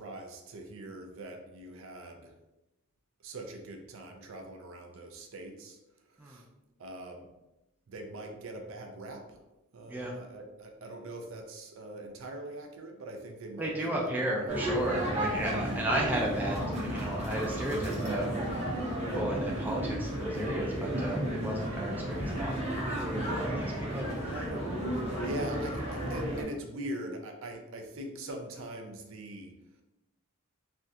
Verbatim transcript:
surprised to hear that you had such a good time traveling around those states. Hmm. Um, they might get a bad rap. Uh, yeah. I, I don't know if that's uh, entirely accurate, but I think they might. They do up here, for sure. Like, and, and I had a bad, you know, I had a stereotype about people in, in politics in those areas, but uh, it wasn't our experience at all. Yeah, and, and it's weird. I, I, I think sometimes the